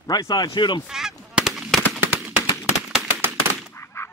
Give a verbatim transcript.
Right side, shoot him.